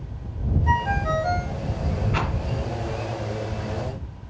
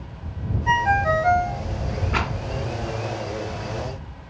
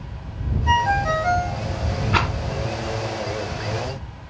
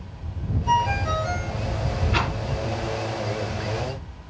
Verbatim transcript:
(no speech)